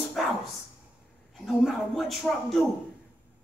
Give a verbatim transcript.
spouse. And no matter what Trump do,